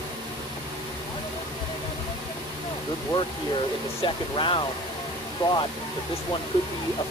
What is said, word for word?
Good work here in the second round. Thought that this one could be a